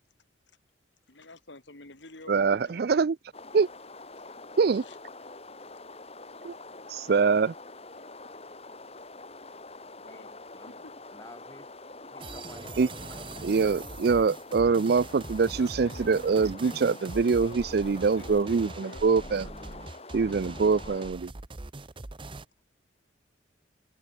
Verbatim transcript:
Nigga, I sent so many videos. Sad. He, yeah, yeah, uh, the motherfucker that you sent to the uh, group chat, the video, he said he don't, bro. He was in the bullpen. He was in the bullpen with you.